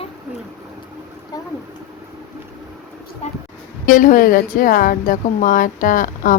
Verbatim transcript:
বিকেল হয়ে গেছে আর দেখো মা একটা